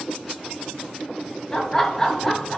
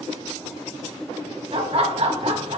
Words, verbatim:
(no speech)